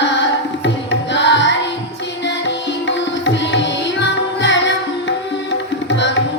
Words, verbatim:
(no speech)